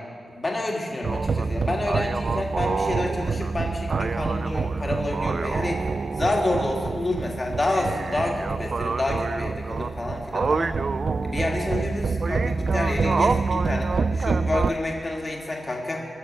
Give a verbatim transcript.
Ben öyle düşünüyorum açıkçası. Ben öğrenciyken ben bir şeyler çalışıp ben bir şekilde paramı paramı oynuyorum. Yani zar zor da olsa olur mesela. Daha daha kötü beslerim, daha kötü bir yerde kalır falan filan. Bir yerde çalışabilirsin. Git her yere gez, bir tane. Şu Burger McDonald's'a gitsen kanka.